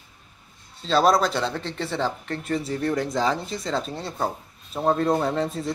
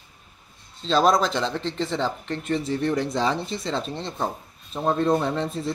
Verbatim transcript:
Xin chào các bác đã quay trở lại với kênh kia xe đạp, kênh chuyên review đánh giá những chiếc xe đạp chính hãng nhập khẩu. Trong video ngày hôm nay em xin giới